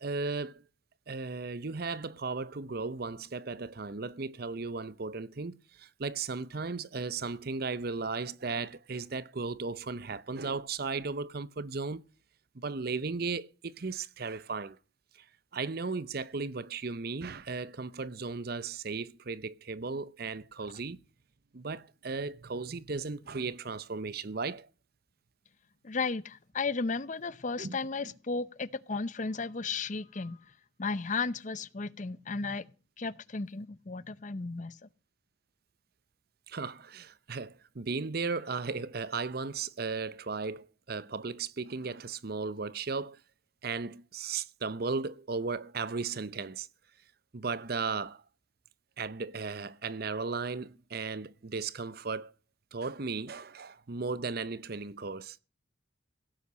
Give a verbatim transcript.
Uh, uh, you have the power to grow one step at a time. Let me tell you one important thing. Like sometimes, uh, something I realized that is that growth often happens outside our comfort zone, but living it, it is terrifying. I know exactly what you mean. Uh, comfort zones are safe, predictable, and cozy, but uh, cozy doesn't create transformation, right? Right. I remember the first time I spoke at a conference, I was shaking. My hands were sweating, and I kept thinking, what if I mess up? Been there. I uh, I once uh, tried uh, public speaking at a small workshop and stumbled over every sentence. But the ad, uh, adrenaline and discomfort taught me more than any training course.